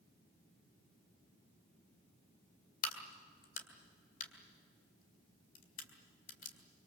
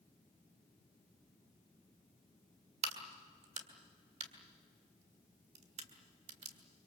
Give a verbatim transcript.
(no speech)